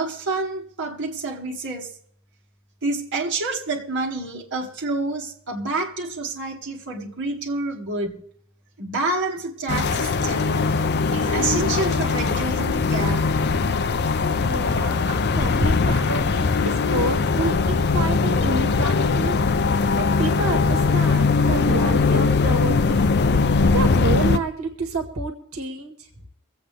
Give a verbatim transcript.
uh, fund public services. This ensures that money uh, flows uh, back to society for the greater good. A balanced tax system is essential for reducing the gap. Public authorities is powerful in fighting inequality. When people understand the value of their own people, they are more likely to support change.